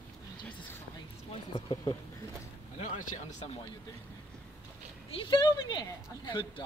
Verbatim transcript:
Jesus Christ, why is this I don't actually understand why you're doing it. Are you filming it? You could die.